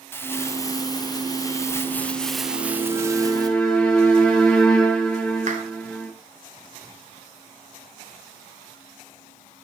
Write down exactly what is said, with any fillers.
(no speech)